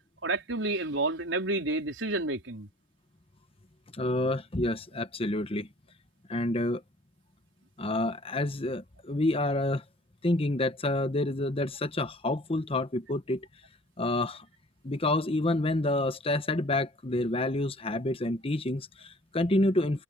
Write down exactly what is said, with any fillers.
or actively involved in everyday decision making. Uh, yes, absolutely. And uh, uh, as uh, we are uh, thinking that's uh, there is a, that's such a hopeful thought we put it, uh, because even when the sta- setback, their values, habits, and teachings continue to influence